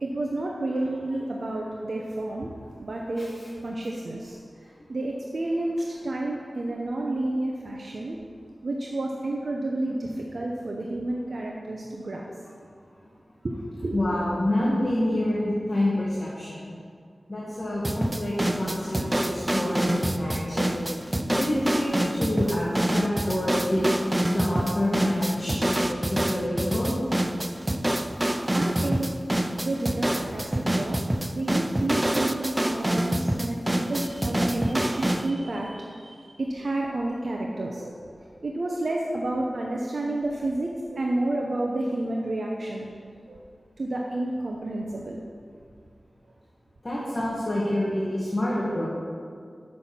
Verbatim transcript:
It was not really about their form, but their consciousness. They experienced time in a non-linear fashion, which was incredibly difficult for the human characters to grasp. Wow, non-linear time perception. That's a complex concept to explore in a narrative. Did it feel too abstract or did the author manage to make it relatable? I think they did a fantastic job. We could see the different and the emotional impact it had on the characters. It was less about understanding the physics and more about the human reaction to the incomprehensible. That sounds like a really smart approach.